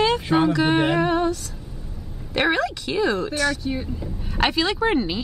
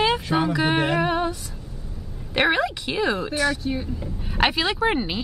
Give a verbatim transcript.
Little girls. They're really cute. They are cute. I feel like we're in nature.